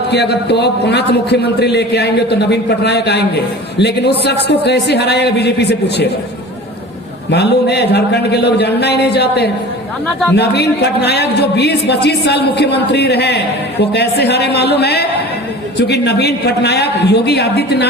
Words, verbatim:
कि अगर टॉप पांच मुख्यमंत्री लेके आएंगे तो नवीन पटनायक आएंगे, लेकिन उस शख्स को कैसे हराएगा बीजेपी से पूछिएगा। मालूम है झारखंड के लोग जानना ही नहीं चाहते हैं। नवीन पटनायक जो बीस पच्चीस साल मुख्यमंत्री रहे वो कैसे हारे मालूम है? क्योंकि नवीन पटनायक योगी आदित्यनाथ